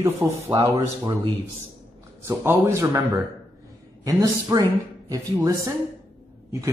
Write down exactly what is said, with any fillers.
beautiful flowers or leaves. So always remember, in the spring, if you listen,